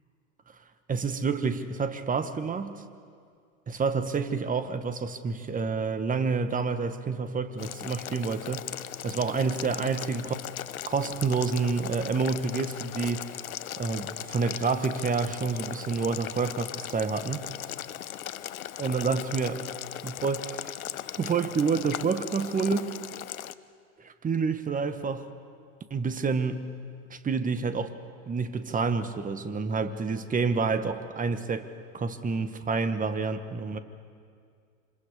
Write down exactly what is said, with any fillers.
Es ist wirklich, es hat Spaß gemacht. Es war tatsächlich auch etwas, was mich äh, lange damals als Kind verfolgte, was ich immer spielen wollte. Es war auch eines der einzigen ko kostenlosen äh, MMORPGs, die äh, von der Grafik her schon so ein bisschen World of Warcraft-Style hatten. Und dann dachte ich mir, bevor ich, bevor ich die World of Warcraft hole, spiele ich dann einfach ein bisschen Spiele, die ich halt auch nicht bezahlen musste oder so. Und dann halt, dieses Game war halt auch eines der kostenfreien Varianten, um